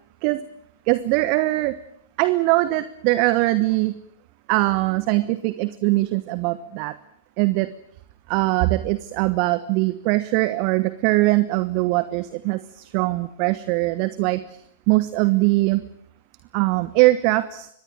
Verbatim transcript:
Because because there are, I know that there are already uh, scientific explanations about that, and that uh, that it's about the pressure or the current of the waters. It has strong pressure. That's why most of the um, aircrafts